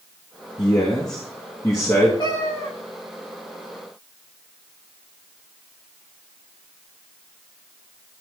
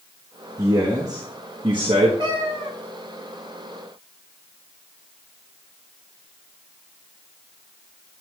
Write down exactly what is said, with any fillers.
"Yes," he said.